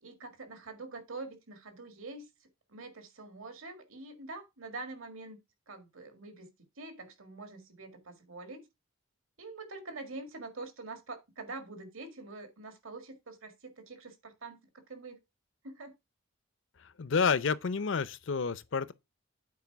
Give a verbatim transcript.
И как-то на ходу готовить, на ходу есть. Мы это всё можем. И да, на данный момент как бы мы без детей, так что мы можем себе это позволить. И мы только надеемся на то, что у нас по когда будут дети, мы у нас получится взрастить таких же спартанцев, как и мы. Да, я понимаю, что спарта